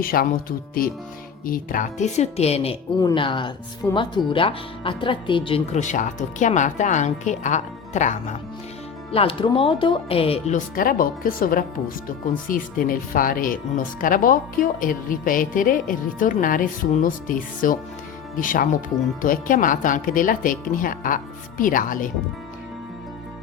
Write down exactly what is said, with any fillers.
diciamo tutti i tratti. Si ottiene una sfumatura a tratteggio incrociato, chiamata anche a trama. L'altro modo è lo scarabocchio sovrapposto, consiste nel fare uno scarabocchio e ripetere e ritornare su uno stesso, diciamo, punto. È chiamata anche della tecnica a spirale.